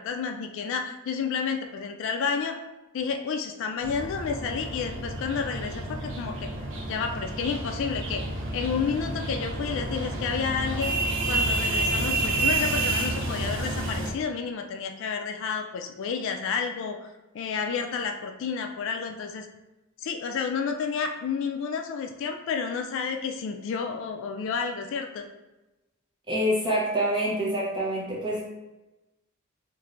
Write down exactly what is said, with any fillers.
fantasmas ni que nada. Yo simplemente pues entré al baño, dije, uy, se están bañando, me salí y después cuando regresé fue que como que, ya va, pero es que es imposible que en un minuto que yo fui les dije, es que había alguien, cuando regresamos, pues no, esa persona no se podía haber desaparecido, mínimo tenía que haber dejado pues huellas, algo, eh, abierta la cortina por algo, entonces, sí, o sea, uno no tenía ninguna sugestión, pero uno sabe que sintió o, o vio algo, ¿cierto? Exactamente, exactamente. Pues